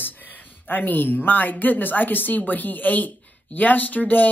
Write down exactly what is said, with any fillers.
I mean, my goodness, I could see what he ate yesterday.